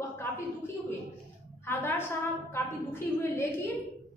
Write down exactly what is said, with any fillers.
वह काफी दुखी हुए। हादार साहब काफी दुखी हुए, लेकिन